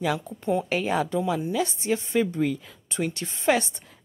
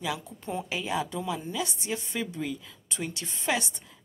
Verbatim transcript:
Nyankopon eya adoma next year February twenty-first